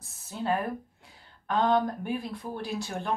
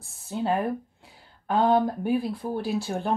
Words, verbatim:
you know, um, moving forward into a long